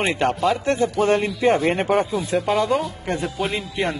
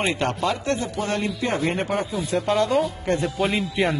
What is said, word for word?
bonita. Aparte se puede limpiar, viene por aquí un separador que se puede limpiar